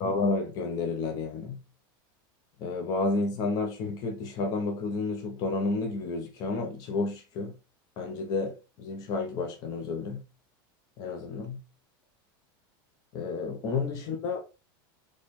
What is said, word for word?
Dağılarak gönderirler yani. Ee, bazı insanlar çünkü dışarıdan bakıldığında çok donanımlı gibi gözüküyor ama içi boş çıkıyor. Bence de bizim şu anki başkanımız öyle. En azından. Ee, onun dışında